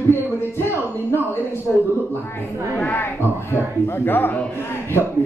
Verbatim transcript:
to be able to tell me, no, it ain't supposed to look like that. Right. Oh, help me. My God. Help me.